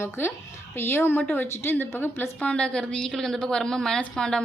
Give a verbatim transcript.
okay இப்போ ஏவை மட்டும் வச்சுட்டு இந்த பக்கம் ப்ளஸ் பன்னெண்டாகிறது ஈக்குவலுக்கு இந்த பக்கம் வரும்போது மைனஸ் பன்னெண்டா